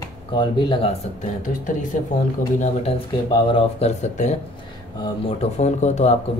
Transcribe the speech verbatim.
Call भी लगा सकते हैं। तो इस तरीके से फ़ोन को बिना बटन्स के पावर ऑफ कर सकते हैं मोटो फ़ोन को। तो आपको